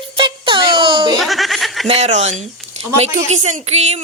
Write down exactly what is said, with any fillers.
Perfecto! May ube? Meron. May cookies and cream.